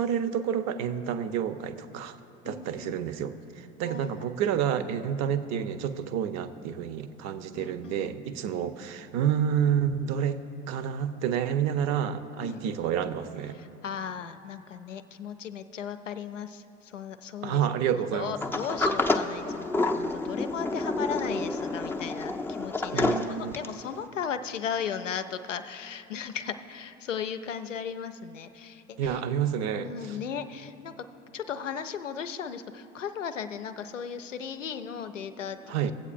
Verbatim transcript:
われるところがエンタメ業界とかだったりするんですよ。だけどなんか僕らがエンタメっていうにはちょっと遠いなっていうふうに感じてるんで、いつもうーんどれかなって悩みながら アイティー とかを選んでますね。ああ、なんかね、気持ちめっちゃわかります。そう、そうです。ああ、ありがとうございます。どう、どうしようかな、いつも。なんかどれも当てはまらないですが、みたいな気持ちになって、その、でもその他は違うよな、とか、なんか、そういう感じありますね。いや、ありますね。うん、ね、なんか、ちょっと話戻しちゃうんですけど、カズマさんってなんかそういう スリーディー のデータはい。